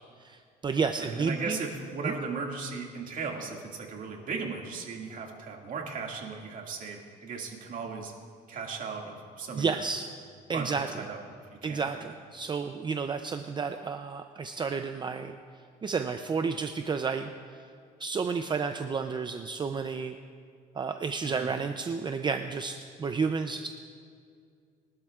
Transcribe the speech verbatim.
But yes, if And and I need guess be if whatever the emergency entails, if it's like a really big emergency and you have to have more cash than what you have saved, I guess you can always cash out of some of your Yes, funds you have exactly, tied up if you can. exactly. So, you know, that's something that, uh, I started in my like I said, in my forties just because I so many financial blunders and so many, uh, issues I ran Mhm. into, and again, just we're humans